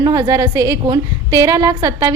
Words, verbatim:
हजार असे एकूण तेरा लाख सत्तावीस